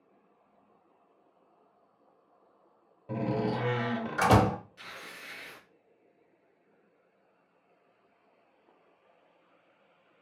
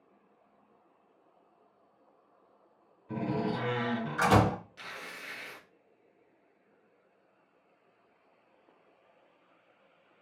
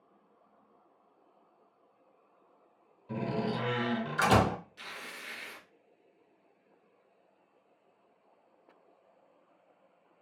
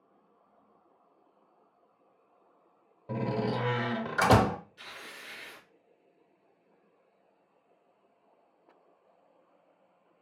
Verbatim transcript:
(no speech)